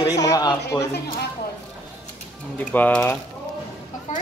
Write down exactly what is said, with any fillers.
Yung mga apple. Di ba?